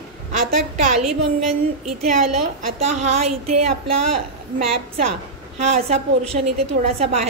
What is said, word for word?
आता कालीबंगन इथे आलं. आता हा इथे आपला मॅपचा हा असा पोर्शन इथे थोडासा बाहेर